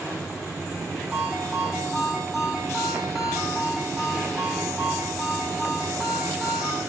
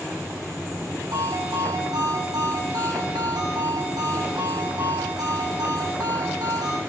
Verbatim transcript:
(no speech)